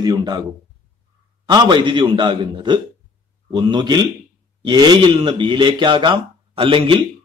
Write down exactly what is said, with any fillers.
വൈദ്യുതി ഉണ്ടാകും. ആ വൈദ്യുതി ഉണ്ടാകുന്നത് ഒന്നുകിൽ എയിൽ നിന്ന് ബിയിലേക്കാകാം, അല്ലെങ്കിൽ